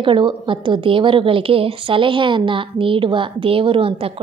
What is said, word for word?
ಗಳು ಮತ್ತು ದೇವರುಗಳಿಗೆ ಸಲಹೆಯನ್ನು ನೀಡುವ ದೇವರು ಅಂತ